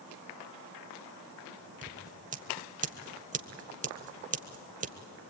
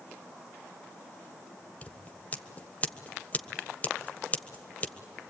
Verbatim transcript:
(no speech)